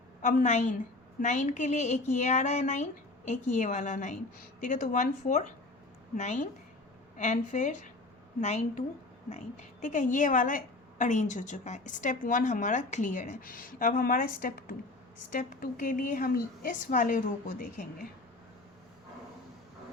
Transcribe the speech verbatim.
अब nine, nine के लिए एक ये आ रहा है नाइन, एक ये वाला नाइन, ठीक है। तो वन फोर नाइन एंड फिर नाइन टू नाइन, ठीक है। ये वाला अरेंज हो चुका है। स्टेप वन हमारा क्लियर है। अब हमारा स्टेप टू, स्टेप टू के लिए हम इस वाले रो को देखेंगे।